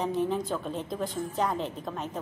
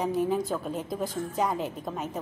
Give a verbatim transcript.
Namni nang chocolate tu ka sum cha le di ka mai